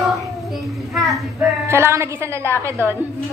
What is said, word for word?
Siya lang ang nag-isang lalaki doon.